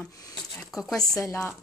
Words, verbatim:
Ecco, questa è la